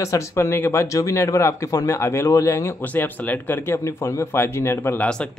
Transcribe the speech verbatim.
Search करने के बाद जो भी नेटवर्क आपके फ़ोन में अवेलेबल हो जाएंगे उसे आप सेलेक्ट करके अपने फ़ोन में फाइव जी नेटवर्क ला सकते हैं।